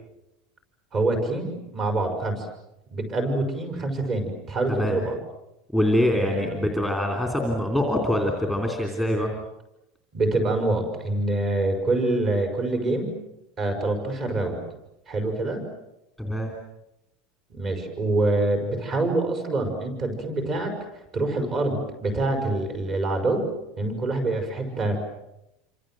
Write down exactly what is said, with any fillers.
هو تيم مع بعض خمسة، بتقابلوا تيم خمسة تاني تحاولوا تقتلوا تمام. بعض. واللي يعني بتبقى على حسب نقط ولا بتبقى ماشية ازاي بقى؟ بتبقى نقط ان كل كل جيم آه تلتاشر راوند. حلو كده. تمام. ماشي، وبتحاولوا اصلا انت التيم بتاعك تروح الارض بتاعه ال- ال- العدو، لان كل واحد بيبقى في حته